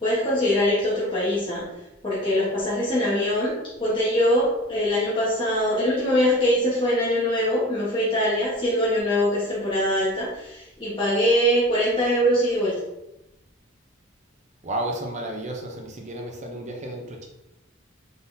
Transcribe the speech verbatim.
puedes considerar irte a otro país, ¿ah? Porque los pasajes en avión, ponte yo el año pasado, el último viaje que hice fue en Año Nuevo, me fui a Italia, siendo Año Nuevo que es temporada alta, y pagué cuarenta euros ida y vuelta. Wow, eso es maravilloso, eso ni siquiera me sale un viaje dentro de Chile.